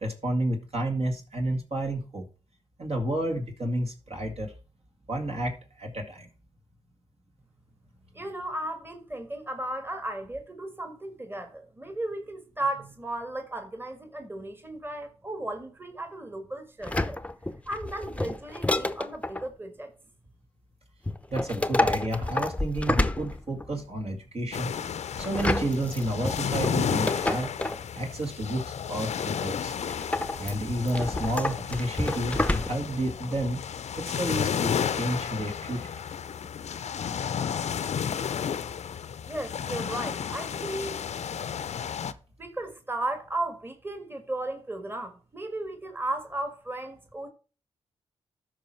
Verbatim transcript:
responding with kindness and inspiring hope, and the world becoming brighter, one act at a time. You know, I have been thinking about our idea to do something together. Maybe we can start small, like organizing a donation drive or volunteering at a local shelter, and then gradually work on the bigger projects. That's a good idea. I was thinking we could focus on education. So many children in our society don't have access to books or tutors, and even a small initiative to help the- them could seriously change their future. Yes, you're right. I think we could start a weekend tutoring program. Maybe we can ask our friends or